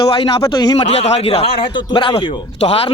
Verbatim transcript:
तो आई ना पे तो यहीं मटिया तोहार गिरा बराबर तोहार